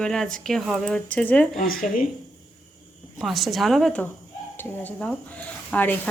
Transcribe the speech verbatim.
বলে আজকে হবে হচ্ছে যে পাঁচটা পাঁচটা ঝাল হবে তো, ঠিক আছে দাও। আর এখানে